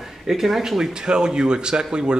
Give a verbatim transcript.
It can actually tell you exactly what